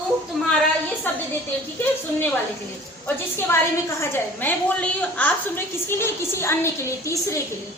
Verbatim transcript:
तुम्हारा ये शब्द देते हैं, ठीक है, सुनने वाले के लिए, और जिसके बारे में कहा जाए, मैं बोल रही हूँ, आप सुन रहे, किसके लिए, किसी अन्य के लिए, तीसरे के लिए,